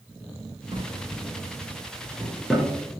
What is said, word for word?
(no speech)